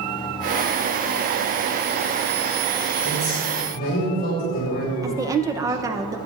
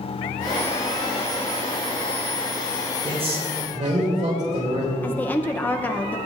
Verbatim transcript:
As they entered Argyle, the